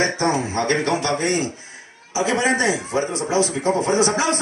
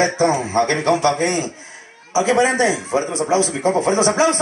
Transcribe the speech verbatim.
Então, alguém me dá um paguinho. Aquí, pariente, fuerte los aplausos, mi compa, fuerte los aplausos.